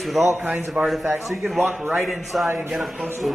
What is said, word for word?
with all kinds of artifacts, so you can walk right inside and get up close to it.